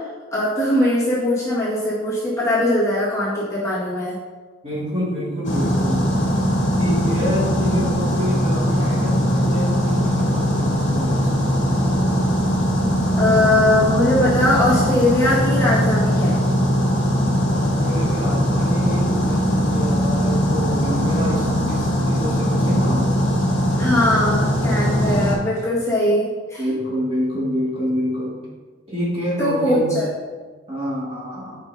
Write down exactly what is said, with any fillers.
अ, तो मेरे से पूछना, मेरे से पूछ, फिर पता भी चल जाएगा कौन कितने पानी में है। बिल्कुल बिल्कुल बिल्कुल। ठीक है, तो फिर मैं तुझे पूछता हूँ। अ, मुझे पता, ऑस्ट्रेलिया की राजधानी है। ऑस्ट्रेलिया की राजधानी तो कैनबेरा, इस इसकी वजह से मुझे ना। हाँ, कैनबेरा, बिल्कुल सही। बिल्कुल बिल्कुल बिल्कुल बिल्कुल। ठीक है, तू तो फिर पूछ। मैं। हाँ हाँ हाँ।